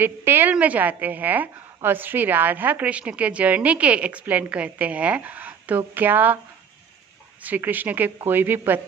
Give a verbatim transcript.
detail में जाते हैं और श्री राधा कृष्ण के जर्नी के एक्सप्लेन करते हैं, तो क्या श्री कृष्ण के कोई भी पति